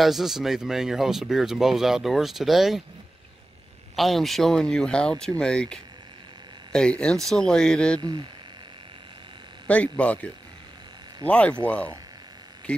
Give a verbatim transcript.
Guys, this is Nathan Manning, your host of Beards and Bows Outdoors. Today, I am showing you how to make a insulated bait bucket live well.